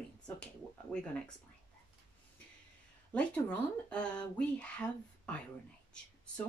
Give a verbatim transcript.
brains. Okay, we're going to explain that. Later on, uh, we have Iron Age. So